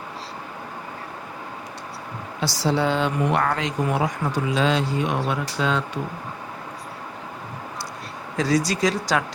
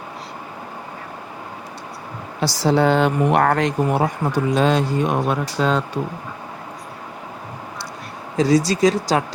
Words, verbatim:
আসসালামু আলাইকুম ওয়া রাহমাতুল্লাহি ওয়া বারাকাতুহু। রিজিকের চারটি